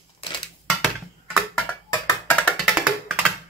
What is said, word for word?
(no speech)